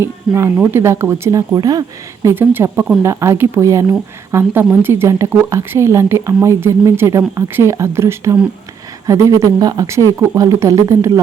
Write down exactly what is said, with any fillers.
నా నోటి దాకా వచ్చినా కూడా నిజం చెప్పకుండా ఆగిపోయాను. అంత మంచి జంటకు అక్షయ్ లాంటి అమ్మాయి జన్మించడం అక్షయ్ అదృష్టం. అదేవిధంగా అక్షయ్కు వాళ్ళు తల్లిదండ్రులు